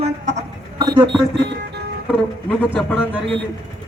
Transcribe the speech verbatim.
చెప్పేసి మీకు చెప్పడం జరిగింది.